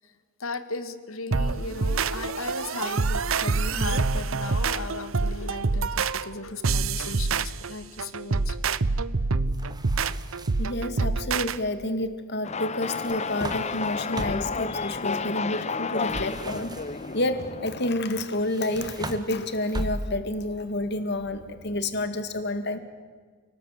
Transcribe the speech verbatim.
That is really, you know, I, I was having a heavy heart, but now I'm, I'm feeling lighter just because of this conversation. Thank you so much. Yes, absolutely. I think it uh, took us through a part of emotional landscapes which was very beautiful to reflect on. Yet, I think this whole life is a big journey of letting go, holding on. I think it's not just a one time